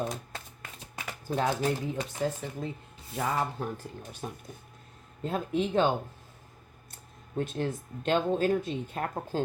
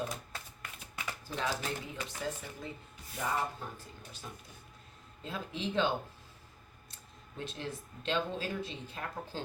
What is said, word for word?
So guys may be obsessively job hunting or something. You have ego, which is devil energy, Capricorn.